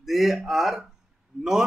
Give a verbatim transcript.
they are non